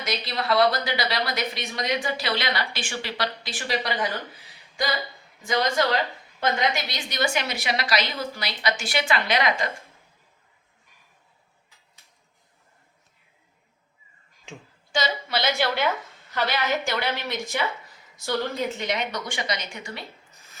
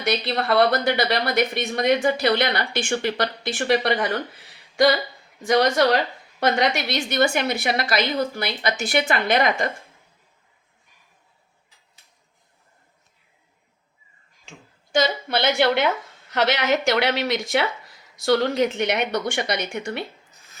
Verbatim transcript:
किंवा हवाबंद डब्यामध्ये फ्रीजमध्ये जर ठेवल्या ना टिश्यू पेपर टिश्यू पेपर घालून तर जवळजवळ पंधरा ते वीस दिवस या मिरच्यांना काही होत नाही, अतिशय चांगल्या राहतात. तर मला जेवढ्या हव्या आहेत तेवढ्या मी मिरच्या सोलून घेतलेल्या आहेत, बघू शकाल इथे तुम्ही.